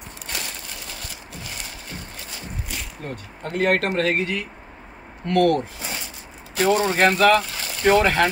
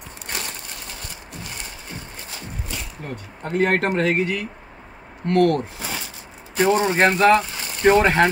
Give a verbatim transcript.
लो जी, अगली आइटम रहेगी जी मोर, pure organza, pure hand